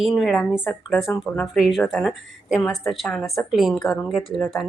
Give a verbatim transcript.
तीन वेळा मी सगळं संपूर्ण फ्रीज होतं ना ते मस्त छान असं क्लीन करून घेतलेलं होतं.